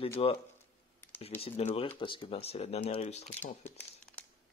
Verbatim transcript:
Les doigts, je vais essayer de bien l'ouvrir parce que ben, c'est la dernière illustration en fait.